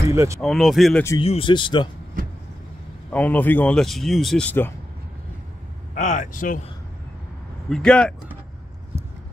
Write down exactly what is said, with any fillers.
He let you, I don't know if he'll let you use his stuff. I don't know if he's gonna let you use his stuff. All right, so we got